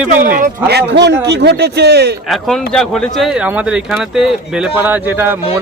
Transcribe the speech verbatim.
এখন কি ঘটেছে? এখন যা ঘটেছে আমাদের এখানেতে বেলেপাড়া যেটা মোড়